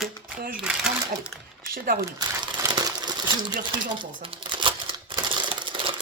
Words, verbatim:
Ça, je vais prendre, allez, cheddaronique. Je vais vous dire ce que j'en pense. Hein.